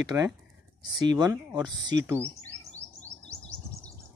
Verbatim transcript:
हैं सी वन और सी टू।